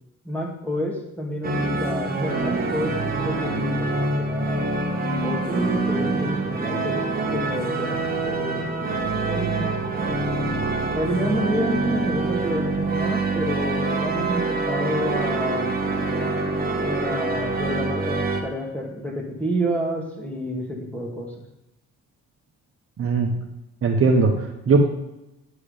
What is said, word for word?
macOS también aplica, bueno, macOS creo que tiene una, o tiene una experiencia similar, pero es más del navegador. Eh, Caminando bien, me gusta que lo menciono más, pero no me he enfocado a, a programar con tareas re- repetitivas y ese tipo de cosas. Mm, entiendo. Yo